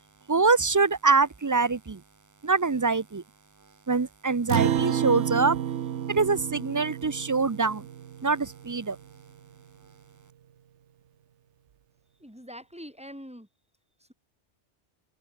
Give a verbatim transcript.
Goals should add clarity, not anxiety. When anxiety shows up, it is a signal to show down, not speed up. Exactly. And